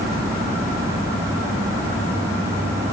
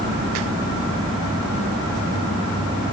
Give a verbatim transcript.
(no speech)